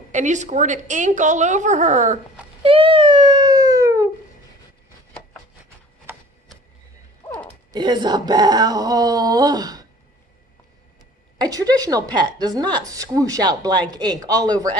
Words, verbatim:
And he squirted ink all over her. Ew. Isabel. A traditional pet does not squoosh out blank ink all over